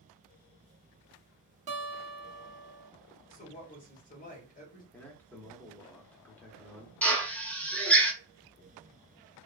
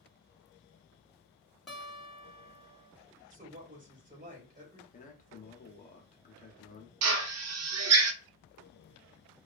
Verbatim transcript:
So what was his delay? Connect the mobile uh, contact on.